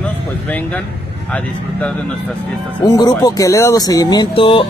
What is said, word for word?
pues vengan a disfrutar de nuestras fiestas. Un grupo que le ha dado seguimiento